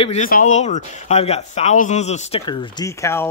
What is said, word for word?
Just all over. I've got thousands of stickers, decals.